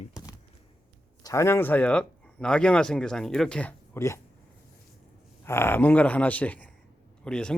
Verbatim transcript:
찬양사역 나경화 선교사님 이렇게 우리 아 뭔가를 하나씩 우리 성